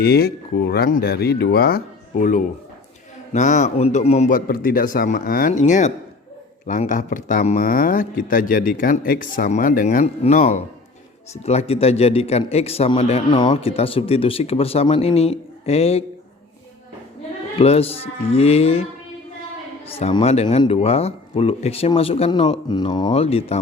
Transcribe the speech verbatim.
kurang dari dua puluh. Nah, untuk membuat pertidaksamaan, ingat, langkah pertama kita jadikan X sama dengan nol. Setelah kita jadikan X sama dengan nol, kita substitusi kebersamaan ini. X plus Y sama dengan dua puluh. X-nya masukkan nol. nol ditambah